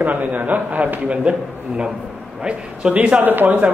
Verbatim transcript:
I have given the number, right? So these are the points I